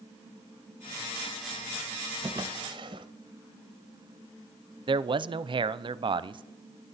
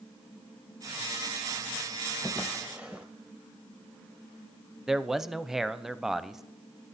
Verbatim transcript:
There was no hair on their bodies.